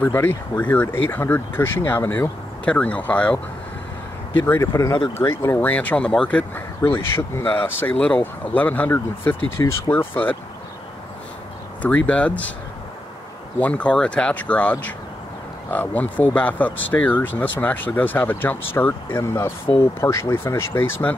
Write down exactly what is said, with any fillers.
Everybody, we're here at eight hundred Cushing Avenue, Kettering, Ohio, getting ready to put another great little ranch on the market. Really shouldn't uh, say little. eleven fifty-two square foot, three beds, one car attached garage, uh, one full bath upstairs, and this one actually does have a jump start in the full partially finished basement.